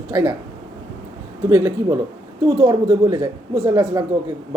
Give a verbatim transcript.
তাই না? তুমি এগুলো কী বলো? তুমি তো ওর মধ্যে বলে যায় মুসা আল্লাহ সাল্লাম তো ওকে